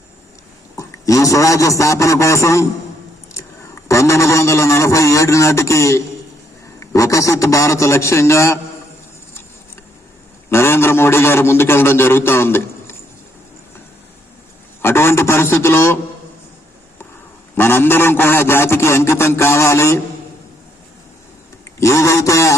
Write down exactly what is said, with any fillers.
ఈ స్వరాజ్య స్థాపన కోసం పంతొమ్మిది వందల నలభై ఏడు నాటికి వికసిత్ భారత లక్ష్యంగా నరేంద్ర మోడీ గారు ముందుకెళ్లడం జరుగుతూ ఉంది. అటువంటి పరిస్థితిలో మనందరం కూడా జాతికి అంకితం కావాలి. ఏదైతే